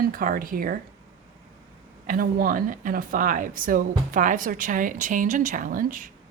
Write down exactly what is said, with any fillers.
card here, and a one and a five. So fives are ch change and challenge.